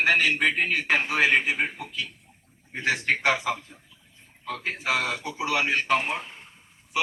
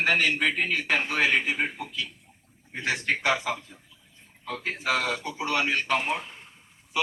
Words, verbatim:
Then in between you can do a little bit cooking with a stick or something. Okay, the cooked one will come out.